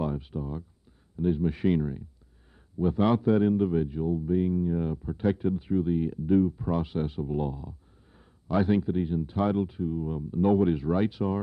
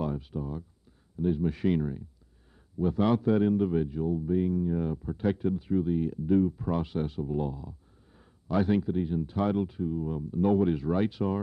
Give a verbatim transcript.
livestock and his machinery without that individual being uh, protected through the due process of law. I think that he's entitled to um, know what his rights are,